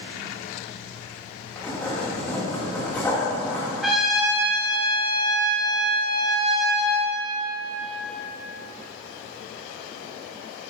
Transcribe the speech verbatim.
(no speech)